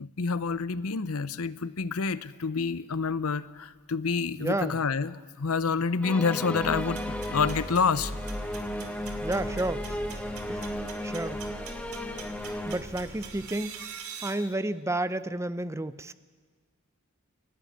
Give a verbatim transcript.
you have already been there, so it would be great to be a member, to be with a Yeah, guy who has already been there, so that I would not get lost. yeah, sure, sure. But frankly speaking, I'm very bad at remembering routes.